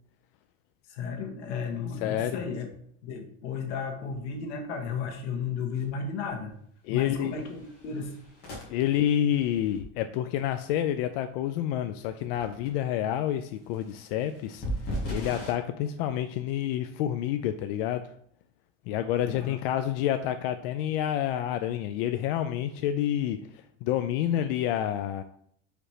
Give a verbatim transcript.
Sério? É, não, não Sério. sei. É, depois da Covid, né, cara? Eu acho que eu não duvido mais de nada. Mas como é Ele, que o vírus. ele é porque na série ele atacou os humanos, só que na vida real esse Cordyceps, ele ataca principalmente em formiga, tá ligado? E agora já tem caso de atacar até em a- aranha. E ele realmente ele domina ali a